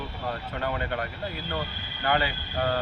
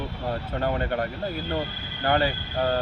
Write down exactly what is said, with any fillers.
ಚುನಾವಣೆಗಳಾಗಿಲ್ಲ. ಇನ್ನು ನಾಳೆ